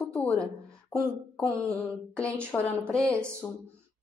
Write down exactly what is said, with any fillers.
futura, com, com cliente chorando preço,